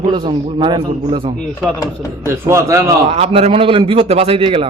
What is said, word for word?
আপনারে মনে করলেন বিপদে বাঁচাই দিয়ে গেলাম।